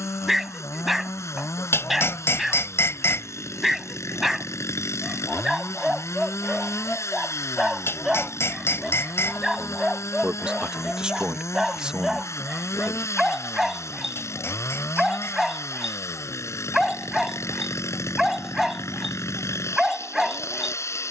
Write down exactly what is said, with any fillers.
Ford was utterly destroyed. He saw me. There was